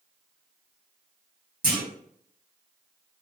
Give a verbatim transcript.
(no speech)